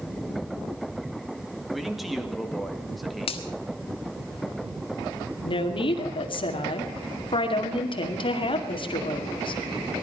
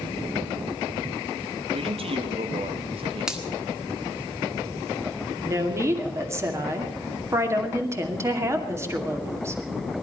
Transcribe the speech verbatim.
Leave it to you, little boy, said the Emperor. No need of it, said I, for I don't intend to have Mister Williams.